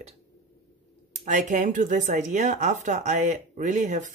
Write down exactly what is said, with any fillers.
I came to this idea after I really have